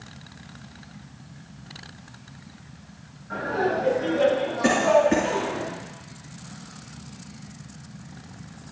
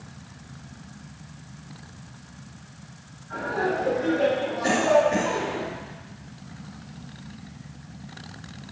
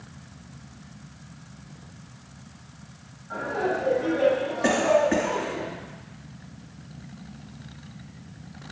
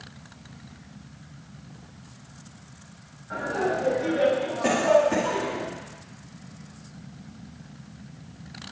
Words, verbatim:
(no speech)